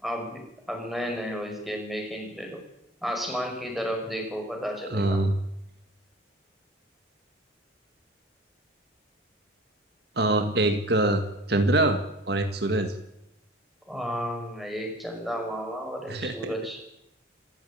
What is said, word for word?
अब अब नए नए हो इस गेम में, एक हिंट ले लो। आसमान की तरफ देखो, पता चलेगा। अ, अ, एक अ, चंद्र और एक सूरज। आ, एक चंदा मामा और एक सूरज।